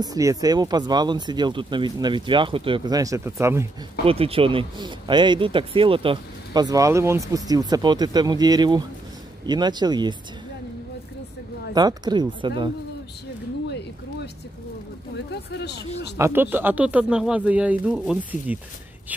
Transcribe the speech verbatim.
Слец, я его позвал, он сидел тут на, на ветвях, вот, знаешь, этот самый кот ученый. А я иду, так сел, то позвал его, он спустился по вот этому дереву и начал есть. Глянь, у него открылся глазик. Да, открылся, а да. Там было вообще гной и кровь текло. Вот. Ой, как хорошо, что а тот, а тот одноглазый, я иду, он сидит.